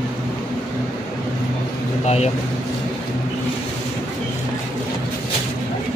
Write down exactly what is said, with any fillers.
Dito tayo.